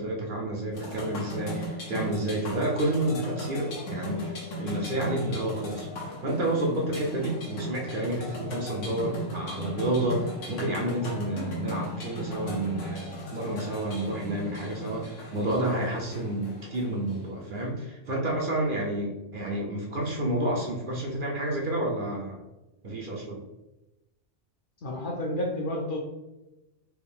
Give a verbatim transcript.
طريقتك عامله ازاي، بتتكلم ازاي، بتعمل ازاي، ده كله تاثير يعني النفسيه عليك من الاول خالص. فانت لو ظبطت الحته دي وسمعت كلامي مثلا ندور على رياضه، ممكن يا عم نلعب شغل سوا، نتمرن سوا، نروح نعمل حاجه سوا، الموضوع ده هيحسن كتير من الموضوع، فاهم؟ فانت مثلا يعني يعني ما فكرتش في الموضوع اصلا، ما فكرتش انت تعمل حاجه زي كده ولا مفيش اصلا؟ صراحة جد برضه